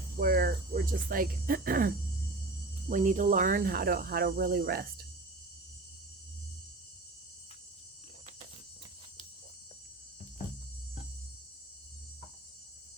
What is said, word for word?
where we're just like, we need to learn how to how to really rest.